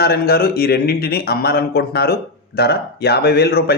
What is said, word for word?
నారాయణ గారు ఈ రెండింటిని అమ్మాలనుకుంటున్నారు. ధర యాభై వేల రూపాయలు